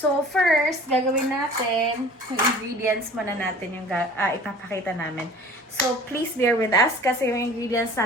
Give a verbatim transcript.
So, first, gagawin natin yung ingredients muna natin yung uh, ipapakita namin. So, please bear with us kasi yung ingredients